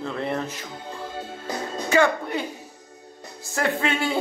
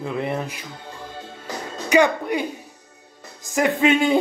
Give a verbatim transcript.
un jour qu'après c'est fini.